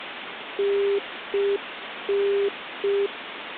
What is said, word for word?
(no speech)